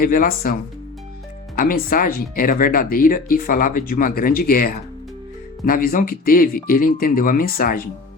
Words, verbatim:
revelação. A mensagem era verdadeira e falava de uma grande guerra. Na visão que teve, ele entendeu a mensagem.